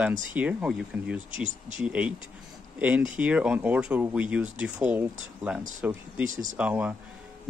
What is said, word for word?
lens here, or you can use G eight. And here on Orto we use default lens. So this is our